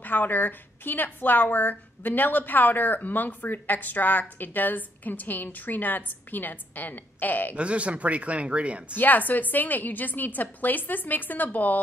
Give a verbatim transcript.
powder, peanut flour, vanilla powder, monk fruit extract. It does contain tree nuts, peanuts, and egg. Those are some pretty clean ingredients. Yeah, so it's saying that you just need to place this mix in the bowl,